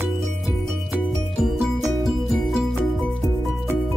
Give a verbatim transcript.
(no speech)